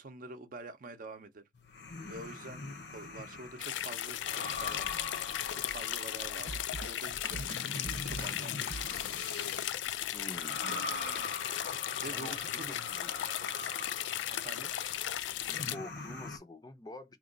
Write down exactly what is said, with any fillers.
sonları Uber yapmaya devam ederim. Ve o yüzden Varşova'da çok fazla var. Çok fazla var. Orada Ve bu tutulur. Sen de? Bu okulu nasıl buldun? Bu abi